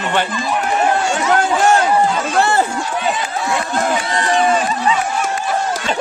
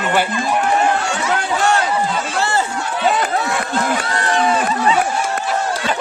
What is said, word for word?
ভাই